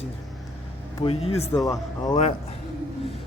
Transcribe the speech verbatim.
Поїздила, але